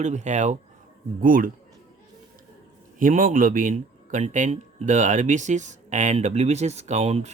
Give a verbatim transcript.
should have good hemoglobin content. The R B Cs and W B Cs count